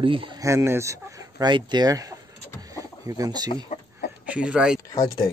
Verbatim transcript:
The hen is right there. You can see she's right.